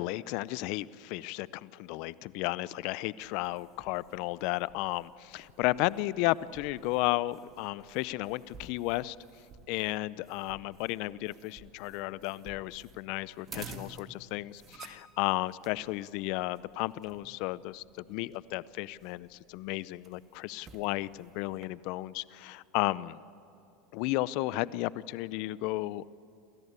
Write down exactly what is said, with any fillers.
lakes, and I just hate fish that come from the lake, to be honest. Like I hate trout, carp, and all that. Um, but I've had the, the opportunity to go out um, fishing. I went to Key West, and uh, my buddy and I, we did a fishing charter out of down there. It was super nice. We were catching all sorts of things, uh, especially is the uh, the pompanos, uh, the, the meat of that fish, man. It's, it's amazing, like crisp white and barely any bones. Um, we also had the opportunity to go